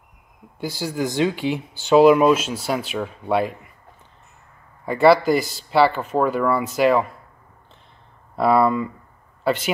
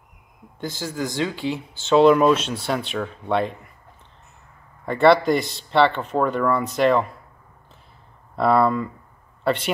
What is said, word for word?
This is the Zuki Solar Motion Sensor light. I got this pack of four, they're on sale. Um, I've seen